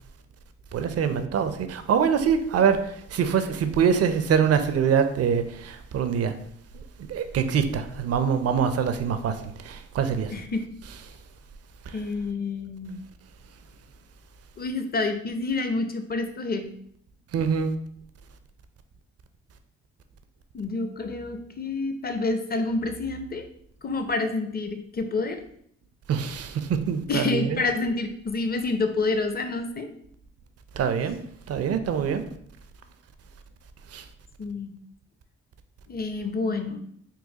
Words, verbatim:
Puede ser inventado, sí. O bueno, sí, a ver, si fuese, si pudiese ser una celebridad eh, por un día, eh, que exista, vamos, vamos a hacerlo así más fácil. ¿Cuál sería? Eh, Uy, está difícil, hay mucho por escoger. Ujú. Yo creo que tal vez algún presidente, como para sentir qué poder, Está bien, para sentir, sí, me siento poderosa, no sé. está bien, está bien, está muy bien. Sí. Eh, bueno.